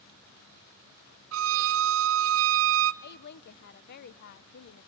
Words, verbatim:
Abe Lincoln had a very high opinion of